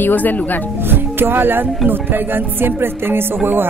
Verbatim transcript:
del lugar. Que ojalá nos traigan siempre estén esos juegos